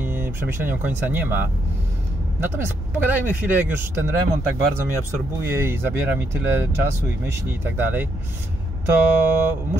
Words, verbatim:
przemyśleniom końca nie ma. Natomiast pogadajmy chwilę, jak już ten remont tak bardzo mnie absorbuje i zabiera mi tyle czasu i myśli i tak dalej, to muszę